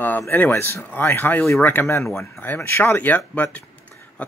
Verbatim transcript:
Um, anyways, I highly recommend one. I haven't shot it yet, but I'll